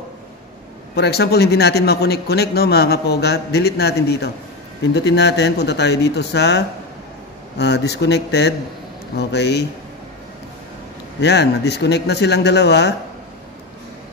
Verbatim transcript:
For example, hindi natin makonect-connect, no, mga kapoga. Delete natin dito. Pindutin natin, punta tayo dito sa uh, disconnected. Okay. Yan, na-disconnect na silang dalawa.